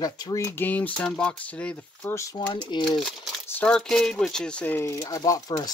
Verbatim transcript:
Got three games to unbox today. The first one is Starcade, which is a I bought for a